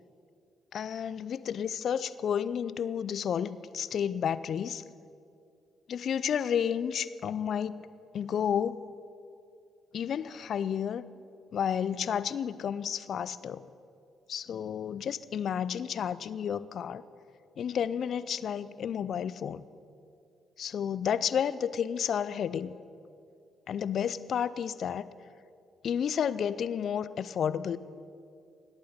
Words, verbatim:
And with research going into the solid state batteries, the future range uh, might go even higher while charging becomes faster. So just imagine charging your car in ten minutes like a mobile phone. So that's where the things are heading. And the best part is that E Vs are getting more affordable.